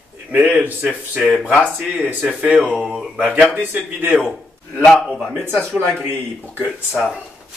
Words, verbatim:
Mais c'est brassé et c'est fait au... Ben, regardez cette vidéo. Là, on va mettre ça sur la grille pour que ça